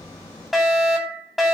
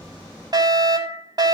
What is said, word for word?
(no speech)